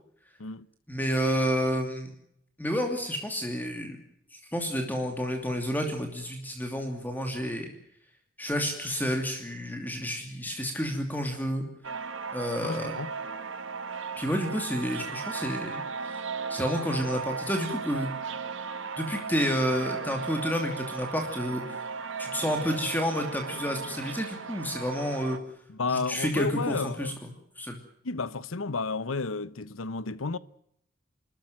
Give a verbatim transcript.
Mm. Mais, euh, mais ouais, en vrai, c'est- je pense que c'est. Je pense que ça doit être dans, dans les, dans les eaux-là, tu vois, en mode dix-huit dix-neuf ans, où vraiment j'ai. Je suis là, je suis tout seul, je, suis, je, je- je suis- je fais ce que je veux quand je veux. Ouais, je Euh, comprends. Puis moi, du coup, c'est, je, je pense que c'est c'est vraiment quand j'ai mon appart. Et toi, du coup, que, depuis que t'es euh, t'es un peu autonome et que t'as ton appart, euh, tu te sens un peu différent, en mode t'as plus de responsabilités, du coup, ou c'est vraiment euh, juste Bah, tu en fais vrai, quelques ouais. courses en euh, plus, quoi, tout seul. Oui, bah forcément, bah en vrai, euh, t'es totalement dépendant.